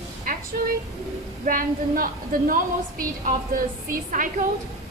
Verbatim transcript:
Actually, when the, no the normal speed of the C cycle